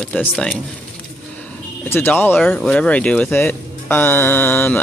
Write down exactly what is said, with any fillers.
with this thing. It's a dollar, whatever I do with it. Um,